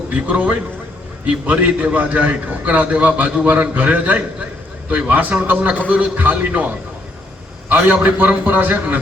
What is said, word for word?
દીકરો હોય એ ભરી દેવા જાય, ઠોકરા દેવા બાજુવાળાને ઘરે જાય તો એ વાસણ તમને ખબર હોય ખાલી ન આવે. આવી આપણી પરંપરા છે કે નથી?